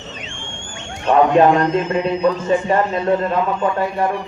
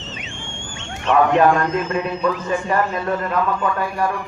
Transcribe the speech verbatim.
Anandi breeding bull centre Nellore Ramakotaiah గారు